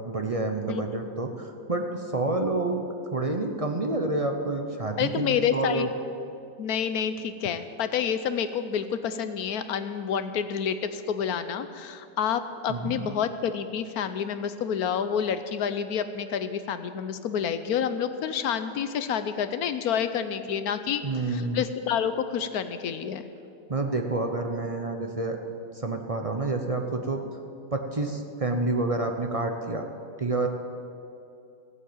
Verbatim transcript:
बढ़िया है मतलब हंड्रेड तो। बट सौ लोग थोड़े नहीं, कम नहीं लग रहे आपको एक अरे शादी तो के लिए मेरे सौ साइड, लोग? नहीं नहीं ठीक है, पता है ये सब मेरे को बिल्कुल पसंद नहीं है, अनवांटेड रिलेटिव्स को बुलाना। आप अपने हम्म। बहुत करीबी फैमिली मेंबर्स को बुलाओ, वो लड़की वाली भी अपने करीबी फैमिली मेंबर्स को बुलाएगी, और हम लोग फिर शांति से शादी करते हैं ना, एंजॉय करने के लिए, ना कि हम्म। रिश्तेदारों को खुश करने के लिए। मतलब देखो, अगर मैं जैसे समझ पा रहा हूँ ना, जैसे आप सोचो पच्चीस फैमिली को अगर आपने काट दिया, ठीक है, और